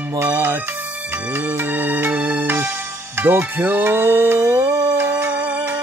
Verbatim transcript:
松度胸